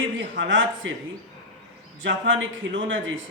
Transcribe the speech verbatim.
भी हालात से भी जाफा ने खिलौना जैसे